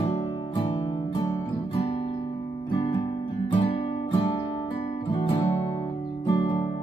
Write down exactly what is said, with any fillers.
(no speech)